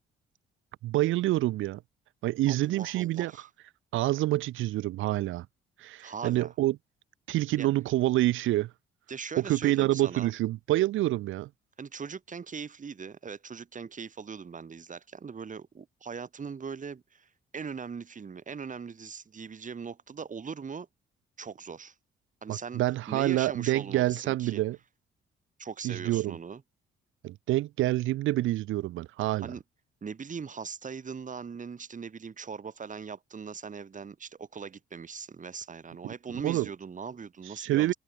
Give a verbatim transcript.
Bayılıyorum ya. Bak, izlediğim Allah şeyi bile Allah. ağzım açık izliyorum hala. Hani Hala. o tilkinin Ya onu kovalayışı, de o şöyle köpeğin söyleyeyim araba sana. sürüşü. Bayılıyorum ya. Hani çocukken keyifliydi. Evet, çocukken keyif alıyordum ben de izlerken de, böyle u- hayatımın böyle en önemli filmi, en önemli dizisi diyebileceğim noktada olur mu? Çok zor. Hani Bak, sen ben ne hala yaşamış denk olmalısın gelsem ki bile çok seviyorsun izliyorum. onu? Yani denk geldiğimde bile izliyorum ben Hani hala. ne bileyim, hastaydın da annen işte ne bileyim çorba falan yaptığında sen evden işte okula gitmemişsin vesaire. Hani o hep onu mu Oğlum, izliyordun? Ne yapıyordun? Nasıl bir sebebi